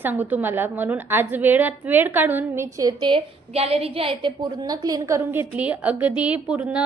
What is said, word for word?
सांगू तुम्हाला, म्हणून आज वेळात वेळ काढून मी ते गॅलरी जी आहे ते पूर्ण क्लीन करून घेतली. अगदी पूर्ण